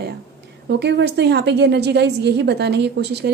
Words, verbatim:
okay verse, तो यहाँ पे ये एनर्जी गाइज यही बताने की कोशिश करें